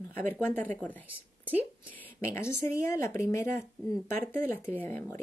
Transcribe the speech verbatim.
A ver cuántas recordáis, ¿sí? Venga, esa sería la primera parte de la actividad de memoria.